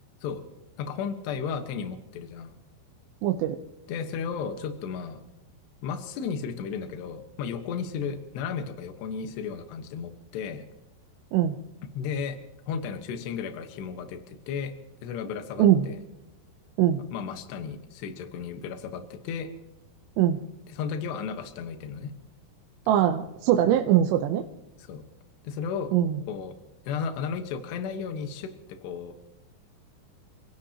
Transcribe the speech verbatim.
そう、なんか本体は手に持ってるじゃん。持ってる。で、それをちょっとまあ、まっすぐにする人もいるんだけど、まあ、横にする、斜めとか横にするような感じで持って、うん。で、本体の中心ぐらいから紐が出てて、でそれがぶら下がって、うん。まあ、真下に垂直にぶら下がってて、うん。で、その時は穴が下向いてるのね。ああ、そうだね。うん、そうだね。そう。で、それを、うん。こう、穴の位置を変えないようにシュッてこ